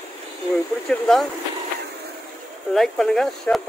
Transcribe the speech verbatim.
உங்களுக்கு பிடிச்சிருந்தா லைக் பண்ணுங்கள், ஷேர்